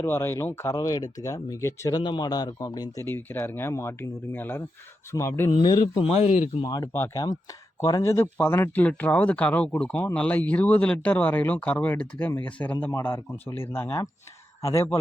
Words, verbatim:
வரையிலும் கறவை எடுத்துக்க மிகச்சிறந்த மாடாக இருக்கும் அப்படின்னு தெரிவிக்கிறாருங்க மாட்டின் உரிமையாளர். சும்மா அப்படியே நெருப்பு மாதிரி இருக்குது மாடு பார்க்க. குறைஞ்சது பதினெட்டு லிட்டராவது கறவை கொடுக்கும். நல்லா இருபது லிட்டர் வரையிலும் கறவை எடுத்துக்க மிக சிறந்த மாடாக இருக்கும்னு சொல்லியிருந்தாங்க. அதே போல்